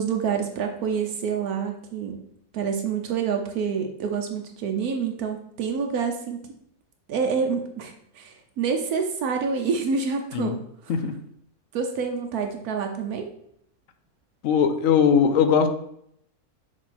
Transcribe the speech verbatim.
lugares pra conhecer lá que parece muito legal, porque eu gosto muito de anime, então tem lugar assim que é, é necessário ir no Sim. Japão. Você tem vontade de ir pra lá também? Pô, eu, eu gosto.